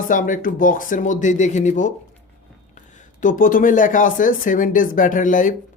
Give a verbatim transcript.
আমরা একটু বক্সের মধ্যেই দেখে নিব। তো প্রথমে লেখা আছে সেভেন ডেজ ব্যাটারি লাইফ,